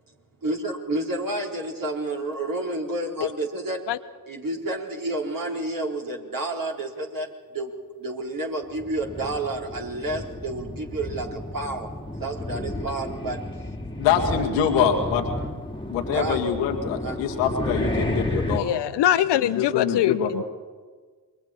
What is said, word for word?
Mister Mister White, there is some roaming going on. They said that if you send your money here with a dollar, they said that they, they will never give you a dollar unless they will give you like a pound. South Sudan is pound, but that's uh, in Juba. But whatever uh, you went to uh, East Africa, you can get your dollar. Yeah, no, even in Juba too. In Juba.